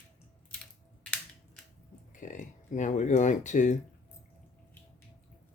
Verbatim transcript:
Okay, now we're going to